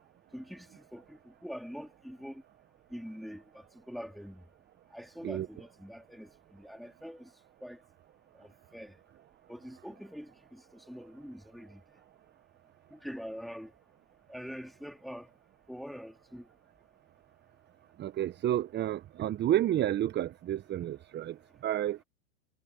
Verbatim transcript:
to keep seat for people who are not even in a particular venue. I saw that a lot in that N S P D and I felt it's quite unfair. But it's okay for you to keep a seat for somebody who is already there, who came around and then slept out for one or two. Okay, so uh, on the way me I look at this thing is right. I